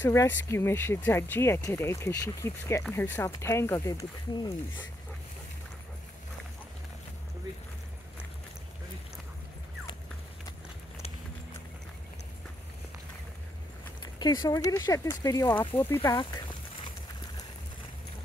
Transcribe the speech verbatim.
rescue missions on Gia today because she keeps getting herself tangled in the trees. Okay, so we're going to shut this video off. We'll be back.